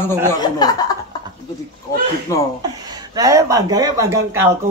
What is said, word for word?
Ngono. Itu di kodikno. Lah panggangnya panggang kalkun.